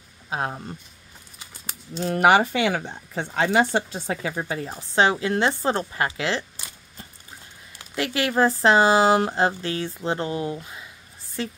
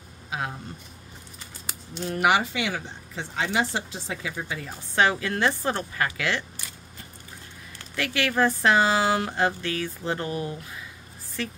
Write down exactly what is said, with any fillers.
Um, not a fan of that, because I mess up just like everybody else. So in this little packet, they gave us some of these little